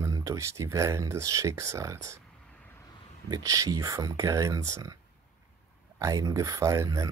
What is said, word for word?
durch die Wellen des Schicksals, mit schiefem Grinsen, eingefallenen